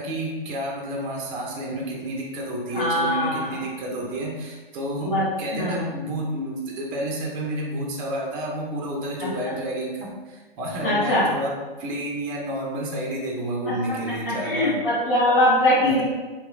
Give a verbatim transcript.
कि क्या मतलब वहाँ साँस लेने में कितनी दिक्कत होती है, छोड़ने में कितनी हाँ, दिक्कत होती है। तो मत कहते हैं ना हाँ। भूत पहले सर पे मेरे भूत सवार था, अब वो पूरा उतर चुका है अच्छा। ट्रैकिंग का और अब मैं अच्छा। थोड़ा प्लेन या नॉर्मल साइड ही देखूँगा घूमने के लिए ज़्यादा मतलब अब ट्रैकिंग